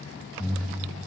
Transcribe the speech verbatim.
(no speech)